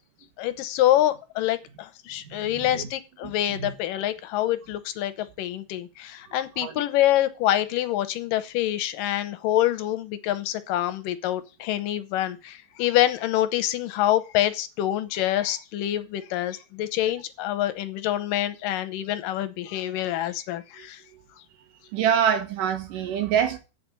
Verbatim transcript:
It is so uh, like uh, sh- realistic way the pa- like how it looks like a painting, and people were quietly watching the fish, and whole room becomes a calm without anyone even noticing. How pets don't just live with us, they change our environment and even our behavior as well. Yeah, Jhansi, and that's